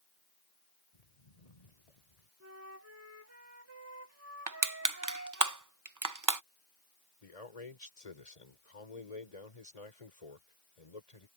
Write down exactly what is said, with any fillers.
The outraged citizen calmly laid down his knife and fork and looked at